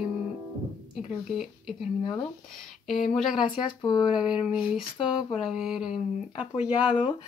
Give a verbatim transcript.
Y creo que he terminado. Eh, muchas gracias por haberme visto, por haber eh, apoyado